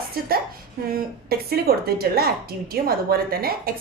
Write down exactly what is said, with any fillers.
ഫസ്റ്റത്തെ ടെക്സ്റ്റിൽ കൊടുത്തിട്ടുള്ള ആക്ടിവിറ്റിയും അതുപോലെ തന്നെ